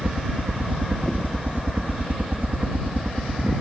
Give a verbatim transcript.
(no speech)